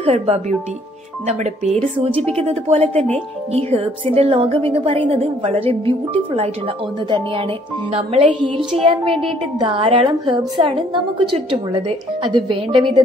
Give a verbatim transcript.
ഹെർബ beauty. നമ്മുടെ പേര് സൂചിപ്പിക്കുന്നത് പോലെ തന്നെ ഈ ഹെർബ്സിന്റെ ലോകം എന്ന് പറയുന്നത് വളരെ ബ്യൂട്ടിഫുൾ ആയിട്ടുള്ള ഒന്ന് തന്നെയാണ്. നമ്മളെ ഹീൽ ചെയ്യാൻ വേണ്ടിയിട്ട് ധാരാളം ഹെർബ്സ് ആണ് നമുക്ക് ചുറ്റുമുള്ളത്. അത് വേണ്ട വിധ